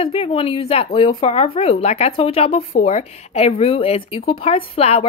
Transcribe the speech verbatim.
We're going to use that oil for our roux. Like I told y'all before, a roux is equal parts flour